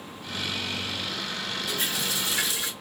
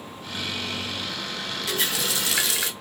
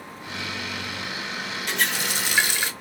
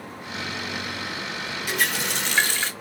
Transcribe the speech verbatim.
(no speech)